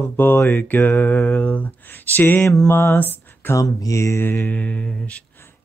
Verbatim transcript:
boy, girl, she must come here.